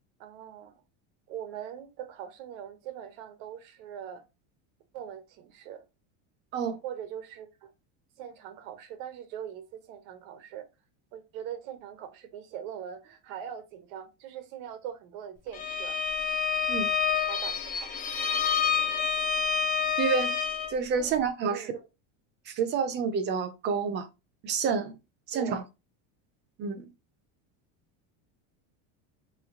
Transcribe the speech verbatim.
哦，我们的考试内容基本上都是作文形式，哦，或者就是现场考试，但是只有一次现场考试。我觉得现场考试比写论文还要紧张，就是心里要做很多的建设，嗯，才敢去考。因为就是现场考嗯，试时效性比较高嘛，现现对，场，嗯。